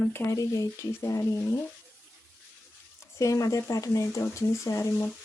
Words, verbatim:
Carry చేయొచ్చు ఈ శారీని. సేమ్ అదే ప్యాటర్న్ అయితే వచ్చింది శారీ మొత్తం.